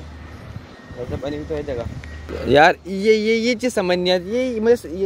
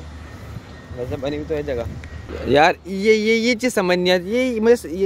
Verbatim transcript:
बनी हुई तो है जगह यार। ये ये ये चीज समझ नहीं आती, ये मुझे